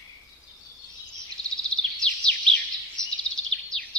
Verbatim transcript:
(no speech)